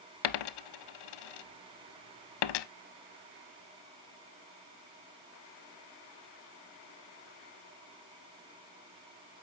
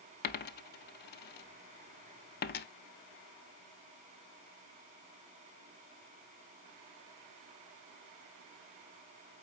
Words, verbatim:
(no speech)